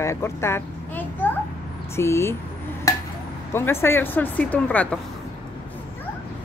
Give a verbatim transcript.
Voy a cortar. ¿Esto? Sí. Póngase ahí al solcito un rato.